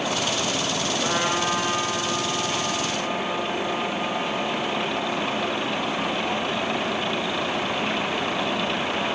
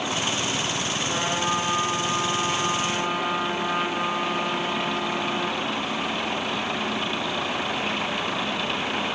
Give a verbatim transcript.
(no speech)